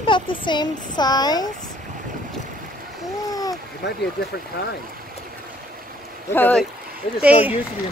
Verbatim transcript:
About the same size. Yeah. It might be a different kind. Look, oh, they, they're just they, so used to being